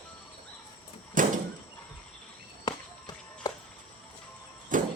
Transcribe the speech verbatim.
(no speech)